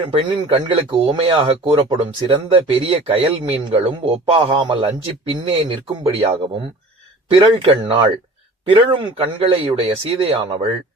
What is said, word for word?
பெண்ணின் கண்களுக்கு உவமையாக கூறப்படும் சிறந்த பெரிய கயல் மீன்களும் ஒப்பாகாமல் அஞ்சி பின்னே நிற்கும்படியாகவும் பிறழ் கண்ணாள், பிறழும் கண்களையுடைய சீதையானவள்